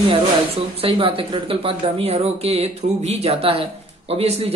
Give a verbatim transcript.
Arrow है, सो सही बात है, क्रिटिकल पाथ डमी एरो के थ्रू भी जाता है ऑब्वियसली।